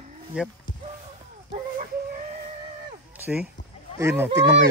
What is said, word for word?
Yep. See? Ayun o, tignan mo yun.